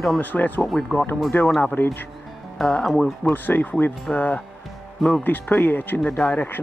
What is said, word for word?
On the slates what we've got, and we'll do an average, uh, and we'll, we'll see if we've uh, moved this pH in the direction